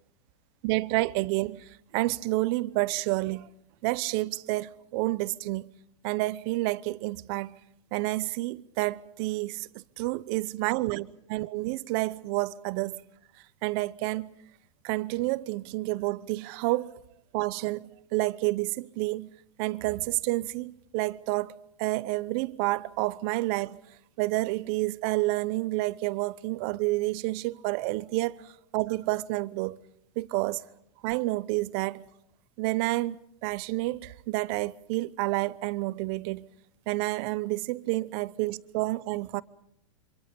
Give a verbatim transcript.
They try again, and slowly but surely, that shapes their own destiny. And I feel like it inspired when I see that this true is my life, and in this life was others. And I can continue thinking about the how passion, like a discipline, and consistency, like thought uh, every part of my life, whether it is a learning, like a working, or the relationship, or healthier, or the personal growth, because I notice that when I am passionate, that I feel alive and motivated. When I am disciplined, I feel strong and confident.